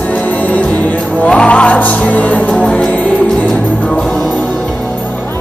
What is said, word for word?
Watching, waiting,